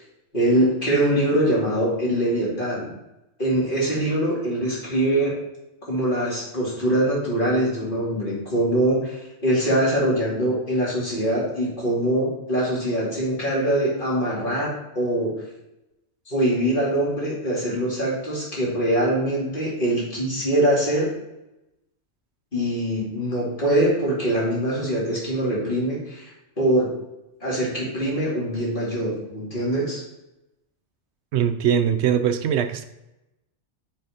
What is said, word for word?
Él crea un libro llamado El Leviatán. En ese libro, él describe como las posturas naturales de un hombre, cómo él se va desarrollando en la sociedad y cómo la sociedad se encarga de amarrar o cohibir al hombre de hacer los actos que realmente él quisiera hacer y no puede porque la misma sociedad es quien lo reprime por hacer que prime un bien mayor, ¿entiendes? Entiendo, entiendo. Pues es que mira que